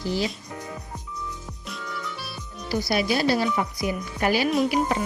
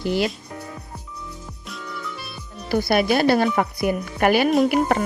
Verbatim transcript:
Tentu saja dengan vaksin. Kalian mungkin pernah